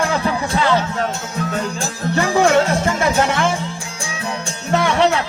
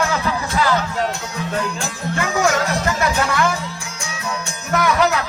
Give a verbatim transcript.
Junggur standar sana. Nah,